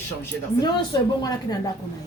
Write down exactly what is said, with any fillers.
changer dans cette maison.